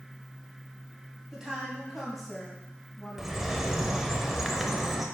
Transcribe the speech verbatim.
The time will come, sir. One of